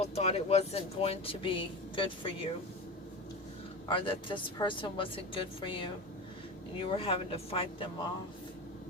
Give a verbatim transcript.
thought it wasn't going to be good for you, or that this person wasn't good for you, and you were having to fight them off.